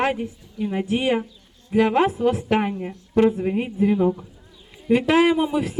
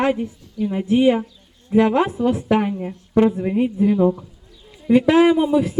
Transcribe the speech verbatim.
радість і надія. Для вас востаннє прозвенить дзвінок. Вітаємо ми всі.